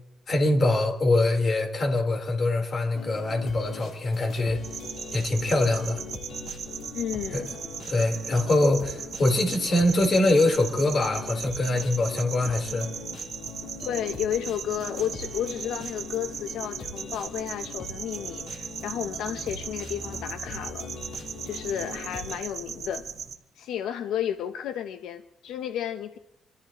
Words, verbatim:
爱丁堡我也看到过很多人发那个爱丁堡的照片，感觉也挺漂亮的。嗯，对。然后我记得之前周杰伦有一首歌吧，好像跟爱丁堡相关，还是？对，有一首歌，我只我只知道那个歌词叫《城堡被爱守的秘密》，然后我们当时也去那个地方打卡了，就是还蛮有名的，吸引了很多游客在那边，就是那边你